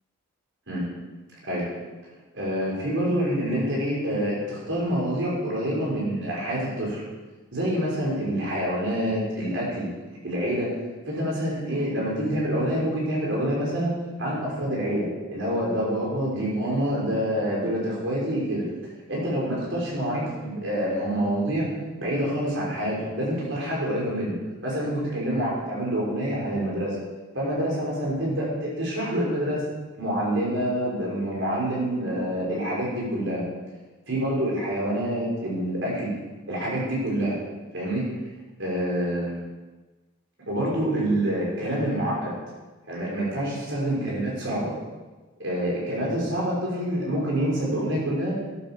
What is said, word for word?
إمم، أيوه. آآ في برضه إن إن أنت إيه، آآ تختار مواضيع قريّبة من حياة الطفل، زي مثلًا الحيوانات، الأكل، العيلة، فأنت مثلًا إيه، لمّا تيجي تعمل أغنية ممكن تعمل أغنية مثلًا عن أفراد العيلة، اللي هو ده بابا، دي ماما، ده دُولة إخواتي، كده. أنت لو ما تختارش مواعيد آآ م مواضيع بعيدة خالص عن حياته، لازم تختار حاجة قريّبة منه، مثلًا ممكن تكلمه ع تعمل له أغنية عن المدرسة، فالمدرسة مثلًا تبدأ ت تشرح له المدرسة، مُعلِّمة، د م مُعلِّم، آآ الحاجات دي كلّها. في برضه الحيوانات، الأكل، الحاجات دي كلّها، فاهمني؟ آآ وبرضه الكلام المُعقّد، يعني ما ما ينفعش تستخدم كلمات صعبة، آآ الكلمات الصعبة الطفل ممكن ينسى الأغنية كلّها